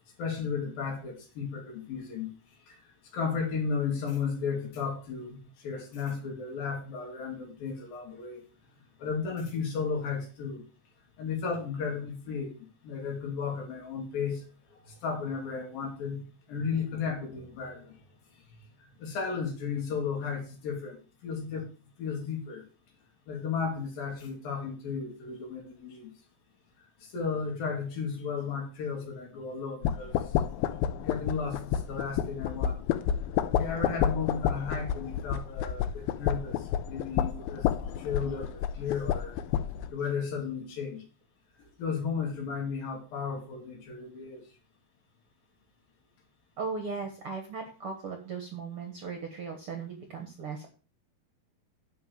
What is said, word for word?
especially when the path gets steep or confusing. It's comforting knowing someone's there to talk to, share snacks with, or laugh about random things along the way. But I've done a few solo hikes too, and they felt incredibly freeing. Like I could walk at my own pace, stop whenever I wanted, and really connect with the environment. The silence during solo hikes is different, feels dip, feels deeper, like the mountain is actually talking to you through the wind and leaves. Still, I try to choose well-marked trails when I go alone because getting lost is the last thing I want. Have you ever had a moment on a hike when you felt uh, a bit nervous, maybe because the trail looked clear or the weather suddenly changed? Those moments remind me how powerful nature really is. Oh, yes, I've had a couple of those moments where the trail suddenly becomes less